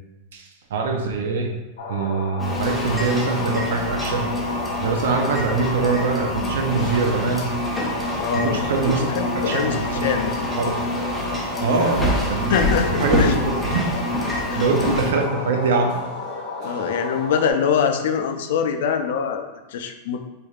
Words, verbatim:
عارف زي ايه؟ آه، حاجات كتير مثلا بتبقى حاجة في الشغل. انا مثلا عارف حاجة عملت قرار مثلا كنت شايف مدير زمان ما كنتش اه، فاهم لسه حاجة شامل شامل. اه حاجة لو كنت دخلت في الحاجات دي عارف. اه يعني لما بدأ اللي هو سليم الأنصاري ده اللي هو كنتش